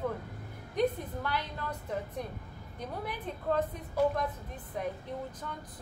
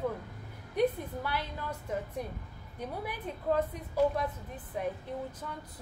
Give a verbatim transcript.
phone. This is minus thirteen. The moment it crosses over to this side, it will turn to